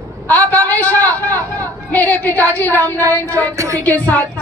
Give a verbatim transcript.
आप हमेशा मेरे पिताजी राम नारायण चौधरी के साथ